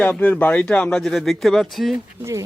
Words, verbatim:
আপনার বাড়িটা আমরা যেটা দেখতে পাচ্ছি